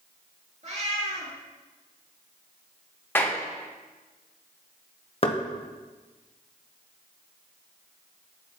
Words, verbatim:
(no speech)